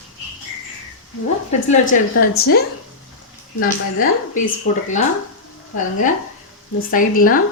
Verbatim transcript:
ஃப்ரிட்ஜில் வச்சு எடுத்தாச்சு. நம்ம இதை பீஸ் போட்டுக்கலாம். பாருங்கள், இந்த சைடெலாம்